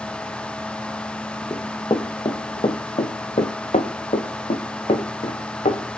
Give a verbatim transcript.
(no speech)